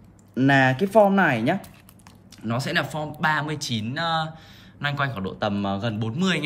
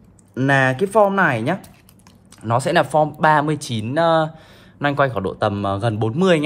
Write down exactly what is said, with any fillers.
là cái form này nhá, nó sẽ là form ba mươi chín, uh, nó anh quay khoảng độ tầm uh, gần bốn mươi nhé.